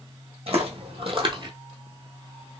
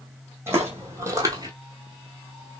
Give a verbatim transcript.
(no speech)